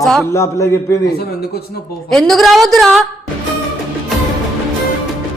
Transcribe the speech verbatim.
ఎందుకు రావద్దురా?